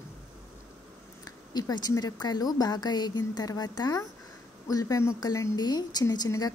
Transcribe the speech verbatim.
ఈ పచ్చిమిరపకాయలు బాగా వేగిన తర్వాత ఉల్లిపాయ ముక్కలండి చిన్న చిన్నగా